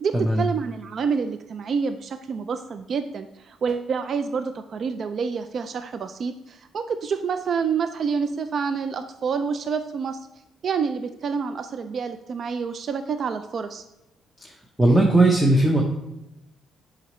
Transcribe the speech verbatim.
دي بتتكلم تمام. عن العوامل الاجتماعية بشكل مبسط جدًا، ولو عايز برضه تقارير دولية فيها شرح بسيط، ممكن تشوف مثلًا مسح اليونيسيف عن الأطفال والشباب في مصر، يعني اللي بيتكلم عن أثر البيئة الاجتماعية والشبكات على الفرص. والله كويس إن في م